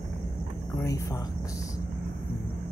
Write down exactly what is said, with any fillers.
Grey fox.